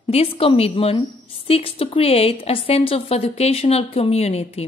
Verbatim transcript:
This commitment seeks to create a sense of educational community,